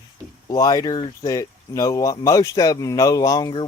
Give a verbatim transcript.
lighters that no most of them no longer